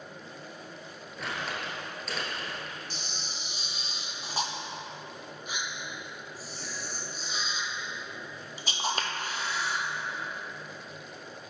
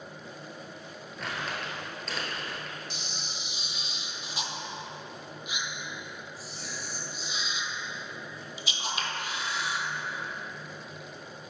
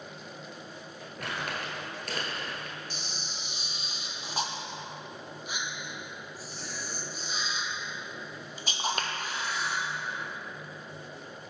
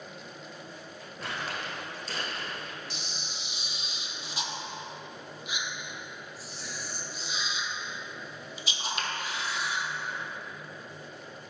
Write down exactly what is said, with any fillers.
(no speech)